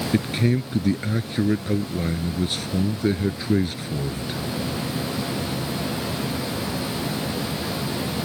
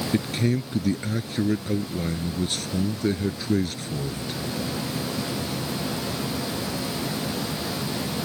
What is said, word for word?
It came to the accurate outline of its form they had traced for it.